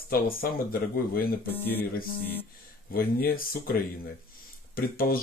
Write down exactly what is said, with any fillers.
стала самой дорогой военной потерей России в войне с Украиной. Предположительно,